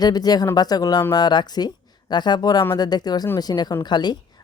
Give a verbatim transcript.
এটার ভিতরে এখন বাচ্চাগুলো আমরা রাখছি। রাখার পর আমাদের দেখতে পাচ্ছেন মেশিন এখন খালি।